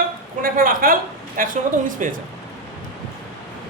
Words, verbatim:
কোন একটা রাখাল একশোর মতো উনিশ পেয়েছে।